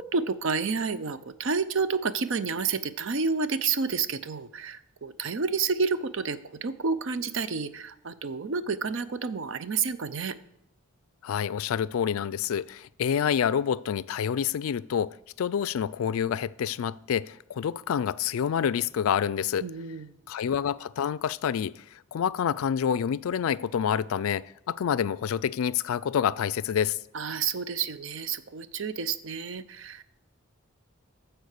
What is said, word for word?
ロボットとか エーアイ はこう体調とか気分に合わせて対応はできそうですけど、こう頼りすぎることで孤独を感じたり、あとうまくいかないこともありませんかね。はい、おっしゃる通りなんです。エーアイ やロボットに頼りすぎると、人同士の交流が減ってしまって、孤独感が強まるリスクがあるんでうす。ん。会話がパターン化したり、細かな感情を読み取れないこともあるため、あくまでも補助的に使うことが大切です。ああ、そうですよね。そこは注意ですね。